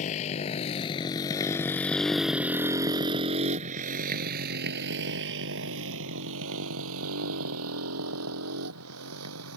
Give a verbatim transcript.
(no speech)